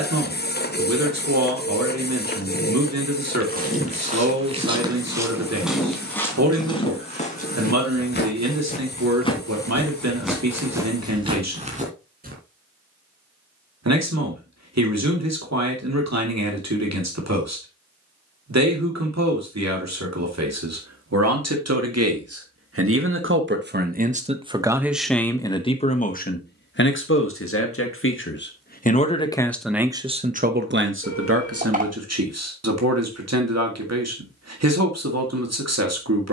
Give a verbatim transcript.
The withered squaw, already mentioned, moved into the circle in a slow, sidling sort of a dance, holding the torch and muttering the indistinct words of what might have been a species of incantation. The next moment, he resumed his quiet and reclining attitude against the post. They who composed the outer circle of faces were on tiptoe to gaze, and even the culprit for an instant forgot his shame in a deeper emotion and exposed his abject features in order to cast an anxious and troubled glance at the dark assemblage of chiefs. To support his pretended occupation, his hopes of ultimate success grew bright.